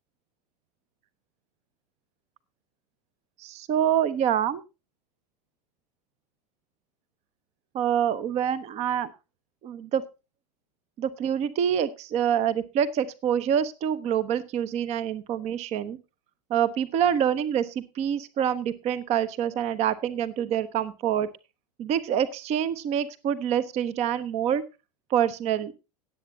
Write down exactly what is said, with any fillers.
So yeah, uh, when I the the fluidity ex, uh, reflects exposures to global cuisine and information. Uh, people are learning recipes from different cultures and adapting them to their comfort. This exchange makes food less rigid and more personal.